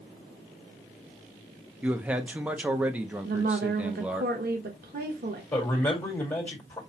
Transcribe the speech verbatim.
You have had too much already, drunkard, The mother, said with Danglars. a courtly but playful But remembering the magic pro